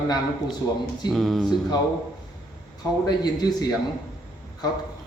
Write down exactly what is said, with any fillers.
นานหลวงปู่สวงที่ซึ่งเขาเขาได้ยินชื่อเสียงเขา